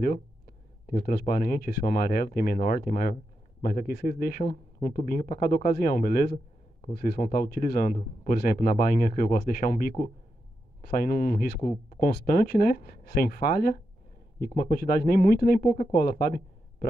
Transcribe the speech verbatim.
Entendeu? Tem o transparente, esse é o amarelo, tem menor, tem maior. Mas aqui vocês deixam um tubinho para cada ocasião, beleza? Que vocês vão estar utilizando. Por exemplo, na bainha que eu gosto de deixar um bico saindo um risco constante, né? Sem falha. E com uma quantidade nem muito nem pouca cola, sabe?